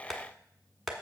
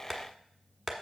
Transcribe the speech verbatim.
(no speech)